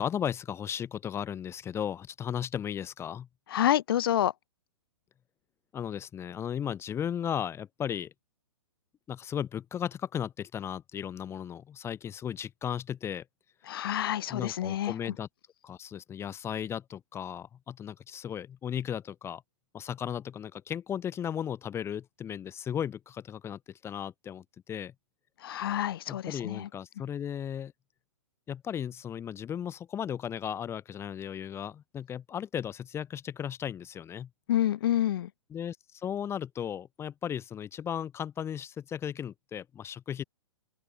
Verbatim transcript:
アドバイスが欲しいことがあるんですけど、ちょっと話してもいいですか？はい、どうぞ。あのですね、あの、今自分がやっぱり、なんかすごい物価が高くなってきたなっていろんなものの、最近すごい実感してて、はい、そうでなんかおすね。うん。米だとか、そうですね、野菜だとか、あとなんかすごいお肉だとか、ま、魚だとか、なんか健康的なものを食べるって面ですごい物価が高くなってきたなって思ってて、はい、そうやっぱですね。りなんかそれでやっぱりその今自分もそこまでお金があるわけじゃないので余裕が、なんかやっぱある程度は節約して暮らしたいんですよね。うんうん。で、そうなると、まあ、やっぱりその一番簡単に節約できるのって、まあ、食費